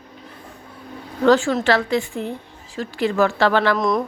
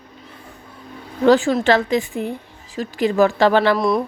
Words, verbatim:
রসুন টালতেছি, শুটকির ভর্তা বানামু।